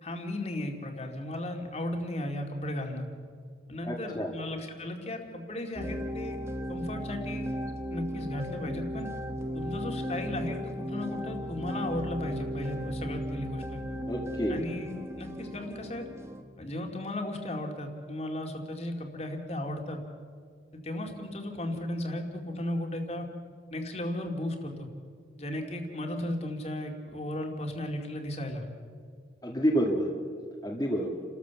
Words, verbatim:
हां, मी नाही आहे एक प्रकारचा. मला आवडत नाही आहे या कपडे घालणं. नंतर अच्छा. मला लक्षात आलं, की यार कपडे जे आहेत ते कम्फर्टसाठी नक्कीच घातले पाहिजेत. पण तुमचा जो स्टाईल आहे तो कुठं ना कुठं तुम्हाला आवडलं पाहिजे पहिले सगळ्यात पहिली गोष्ट. ओके. आणि नक्कीच कारण कसं आहे, जेव्हा तुम्हाला गोष्टी आवडतात, तुम्हाला स्वतःचे जे कपडे आहेत ते आवडतात, तर तेव्हाच तुमचा जो कॉन्फिडन्स आहे तो कुठं ना कुठे एका नेक्स्ट लेव्हलवर बूस्ट होतो. ज्याने की एक मदत होते तुमच्या एक ओव्हरऑल पर्सनॅलिटीला दिसायला. अगदी बरोबर. अगदी बरोबर.